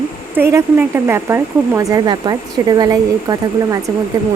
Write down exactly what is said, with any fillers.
তো এরকম একটা ব্যাপার, খুব মজার ব্যাপার। ছোটোবেলায় এই কথাগুলো মাঝে মধ্যে